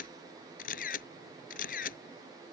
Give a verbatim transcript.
(no speech)